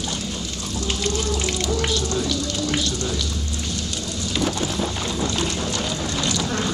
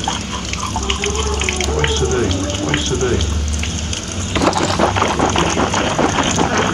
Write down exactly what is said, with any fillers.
Twice a day, twice a day.